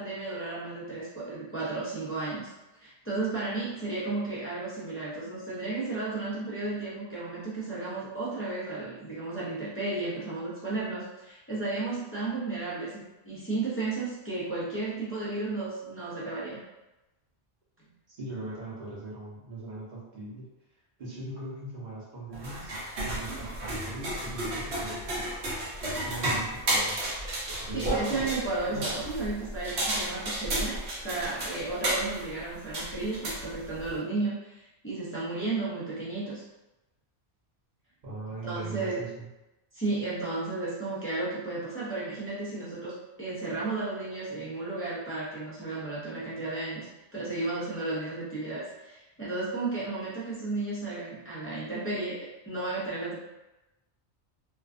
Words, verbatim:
pandemia durara más de tres, cuatro o cinco años. Entonces, para mí sería como que algo similar. Entonces, nos tendrían encerrados durante un periodo de tiempo que al momento que salgamos otra vez al, digamos, a la intemperie, empezamos a exponernos, estaríamos tan vulnerables y, y sin defensas que cualquier tipo de virus nos, nos acabaría. Sí, yo creo que también podría ser un, un escenario factible. De hecho, yo creo que el tema de las pandemias eh, actuales es un tema que tiene que analizarse con Sí, de hecho en eh, Ecuador estamos, ahorita está el sistema mascarilla, está, eh, otra vez nos obligaron a usar mascarillas porque está afectando a los niños y se están muriendo muy pequeñitos. ay, no me digas Entonces, eso. sí, entonces es como que algo que puede pasar, pero imagínate si nosotros encerramos a los niños en un lugar para que no salgan durante una cantidad de años, pero seguimos haciendo las mismas actividades. Entonces, como que al momento que estos niños salgan a la intemperie, no van a tener las